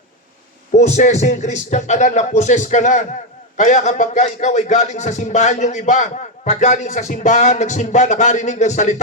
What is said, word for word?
Possessing Christian ka na, na-possess ka na. Kaya kapag ka ikaw ay galing sa simbahan yung iba, pag galing sa simbahan, nagsimba, nakarinig ng salita,